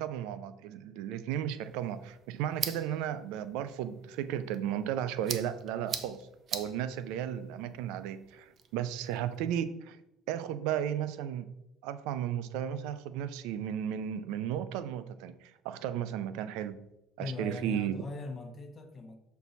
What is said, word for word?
يركبوا مع بعض، الاثنين مش هيركبوا مع بعض. مش معنى كده ان انا ب- برفض فكره المنطقه العشوائيه، لا لا لا خالص، او الناس اللي هي الاماكن العاديه. بس هبتدي اخد بقى ايه، مثلا ارفع من مستوى، مثلا اخد نفسي من من من نقطه لنقطه تانية، اختار مثلا مكان حلو ايوه اشتري يعني فيه. هتغير منطقتك لمنطقة